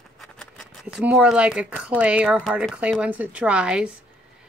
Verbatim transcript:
It's more like a clay or harder clay once it dries.